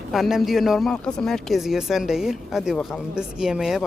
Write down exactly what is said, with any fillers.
Annem diyor normal kızım, herkes yiyor, sen de ye. Hadi bakalım biz yemeğe